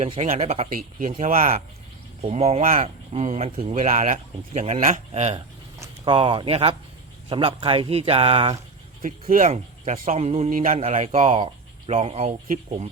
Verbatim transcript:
ยังใช้งานได้ปกติเพียงแค่ว่าผมมองว่ามันถึงเวลาแล้วผมคิดอย่างนั้นนะเออก็เนี่ยครับสำหรับใครที่จะฟิตเครื่องจะซ่อมนู่นนี่นั่นอะไรก็ลองเอาคลิปผม